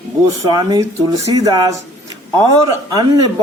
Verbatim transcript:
गोस्वामी तुलसीदास और अन्य